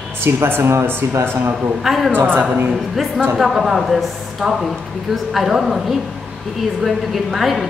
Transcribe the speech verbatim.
शिल्पासँग शिल्पासँगको चर्चा पनि. Let's not talk about this topic because I don't know him. He is going to get married with